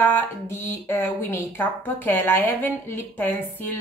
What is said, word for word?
di eh, We Makeup, che è la Even Lip Pencil